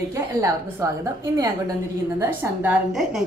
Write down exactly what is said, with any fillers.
എല്ലാവർക്കും സ്വാഗതം. ഇന്ന് ഞാൻ കൊണ്ടുവന്നിരിക്കുന്നത് ഷന്താറിന്റെ